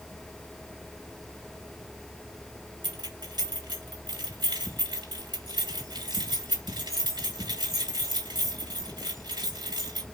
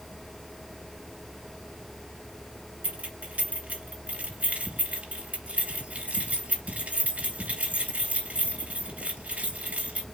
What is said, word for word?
(no speech)